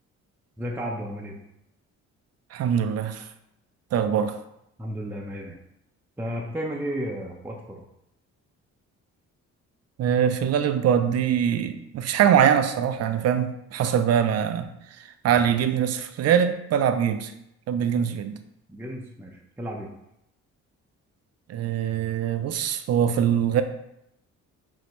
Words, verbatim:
ازيك يا عبدو عامل ايه؟ الحمد لله. ده اخبارك؟ الحمد لله مية مية. انت بتعمل ايه في وقت فراغ؟ آه، في الغالب بقضي مفيش حاجه معينه الصراحه، يعني فاهم، حسب بقى ما عقلي يجيبني، بس في الغالب بلعب جيمز. بحب الجيمز جدا. جيمز ماشي، بتلعب ايه؟ آه، بص، هو في الغالب